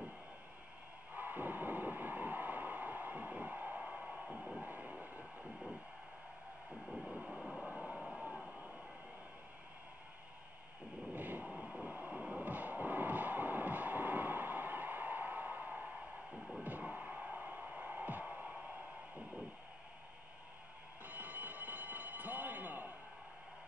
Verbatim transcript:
Timer.